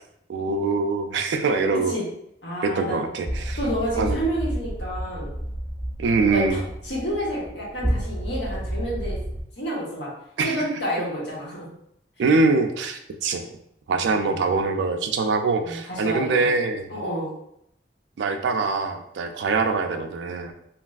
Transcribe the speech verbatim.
오, 막 이러고 그치? 그랬던 것 아, 같아. 또 너가 지금 아, 설명해 주니까 막 다- 음, 지금에서 약간 다시 이해가 가는 장면들이 생각났어. 막 해변가 이런 거 있잖아. 음, 그치. 다시 한번 봐보는 걸 추천하고. 어, 다시 아니, 봐야겠다. 근데, 어, 어. 어, 나 이따가, 나 과외하러 가야 되거든.